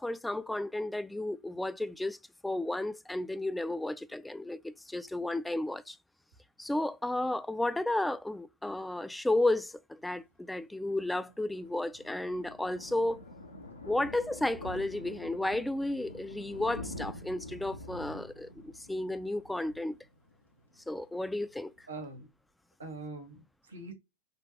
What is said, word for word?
or some content that you watch it just for once and then you never watch it again, like it's just a one time watch. So uh, what are the uh, shows that that you love to rewatch, and also what is the psychology behind why do we rewatch stuff instead of uh, seeing a new content? So what do you think? Um, um, Please.